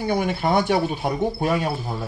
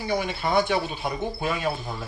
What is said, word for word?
같은 경우에는 강아지하고도 다르고 고양이하고도 달라요.